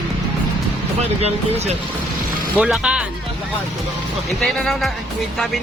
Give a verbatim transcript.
Kapag naggaling kayo, sir? Bulacan. Bulacan. Hintayin na lang na, sabi